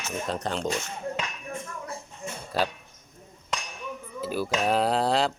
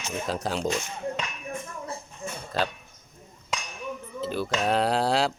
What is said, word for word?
นี่ข้างๆโบสถ์ครับไปดูครับ